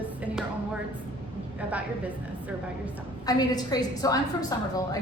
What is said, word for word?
in your own words about your business or about yourself. I mean, it's crazy. So I'm from Somerville. I